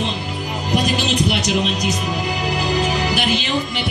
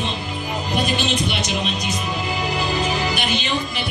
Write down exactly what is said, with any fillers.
Poate că nu-ți place romantismul, dar eu mi-e